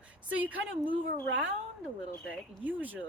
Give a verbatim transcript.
So you kind of move around a little bit, usually.